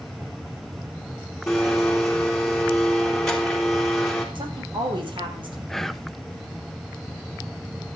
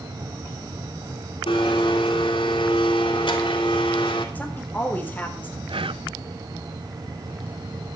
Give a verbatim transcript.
Something always happens to me.